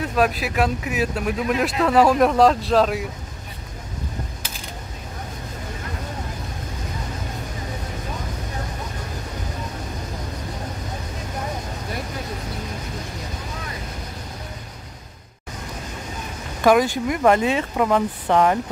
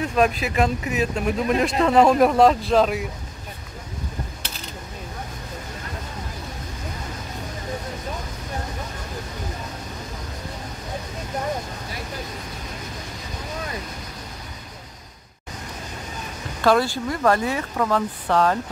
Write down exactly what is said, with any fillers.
Вообще конкретно. Мы думали, что она умерла от жары. Короче, мы в Аллеях Провансаль.